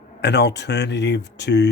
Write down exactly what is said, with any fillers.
an alternative to